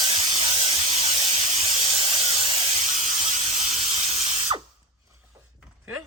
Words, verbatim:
Okay.